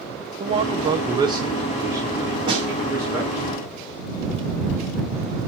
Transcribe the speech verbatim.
The one above listened patiently, with respect.